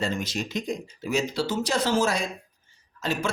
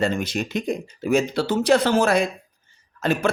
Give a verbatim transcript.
धनविषयी. ठीक आहे, तर वेद तर तुमच्या समोर आहेत आणि